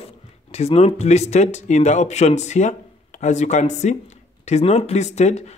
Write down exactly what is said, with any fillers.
It is not listed in the options here. As you can see, it is not listed.